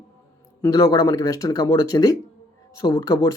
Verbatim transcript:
ఇందులో కూడా మనకి వెస్ట్రన్ కమోడ్ వచ్చింది. So would cupboards